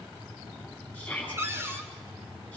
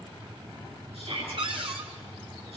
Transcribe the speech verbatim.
(no speech)